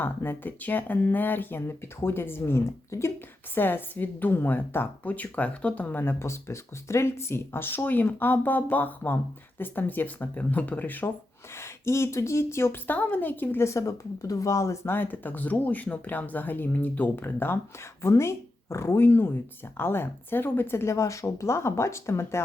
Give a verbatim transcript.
не тече енергія, не підходять зміни. Тоді всесвіт думає, так, почекай, хто там в мене по списку? Стрільці, а що їм? А бабах вам. Десь там Зевс, напевно, прийшов. І тоді ті обставини, які ви для себе побудували, знаєте, так зручно, прям взагалі мені добре, да? Вони руйнуються. Але це робиться для вашого блага, бачите, метеор.